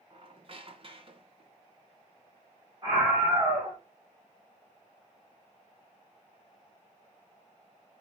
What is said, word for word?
(no speech)